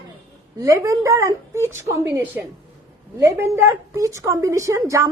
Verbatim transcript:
Lavender and peach combination. Lavender peach combination.